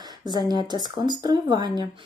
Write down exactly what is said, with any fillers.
заняття з конструювання.